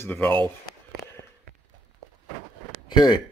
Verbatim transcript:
the valve. Okay.